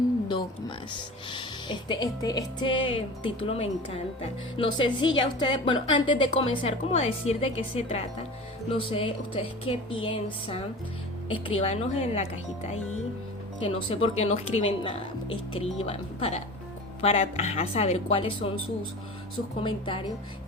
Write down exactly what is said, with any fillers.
dogmas. Este, este, este título me encanta. No sé si ya ustedes, bueno, antes de comenzar como a decir de qué se trata, no sé, ustedes qué piensan, escríbanos en la cajita ahí, que no sé por qué no escriben nada, escriban para, para ajá, saber cuáles son sus, sus comentarios.